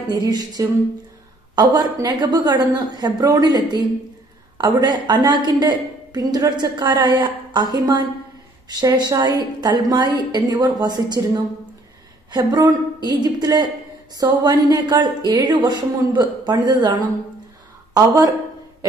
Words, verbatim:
നിരീക്ഷിച്ചു. അവർ നെഗബ് കടന്ന് ഹെബ്രോണിലെത്തി. അവിടെ അനാക്കിന്റെ പിന്തുടർച്ചക്കാരായ അഹിമാൻ, ഷേഷായി, തൽമായി എന്നിവർ വസിച്ചിരുന്നു. ഹെബ്രോൺ ഈജിപ്തിലെ സോവാനിനേക്കാൾ ഏഴു വർഷം മുൻപ് പണിതതാണ്. അവർ